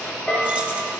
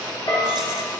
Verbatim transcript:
(no speech)